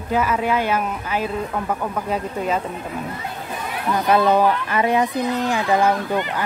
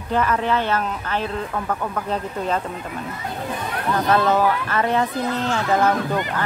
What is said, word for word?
Ada area yang air ombak-ombak ya gitu ya teman-teman. Nah kalau area sini adalah untuk